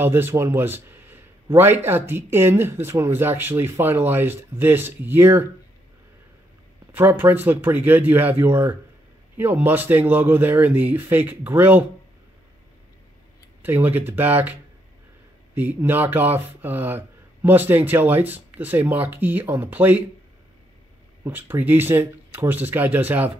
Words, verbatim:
This one was right at the end. This one was actually finalized this year. Front prints look pretty good. You have your, you know, Mustang logo there in the fake grille. Take a look at the back. The knockoff uh, Mustang taillights. The same Mach E on the plate. Looks pretty decent. Of course, this guy does have